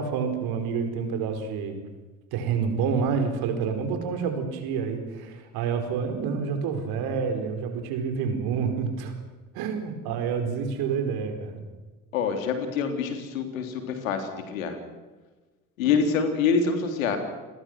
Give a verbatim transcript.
falando para um amigo que tem um pedaço de terreno bom lá, e eu falei para ela, vamos botar um jabuti aí. Aí ela falou, não, eu já tô velha, o jabuti vive muito. Aí ela desistiu da ideia, cara. Ó, jabuti é um bicho super, super fácil de criar. E eles são, e eles são sociáveis.